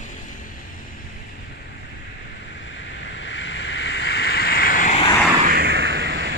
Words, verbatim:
(no speech)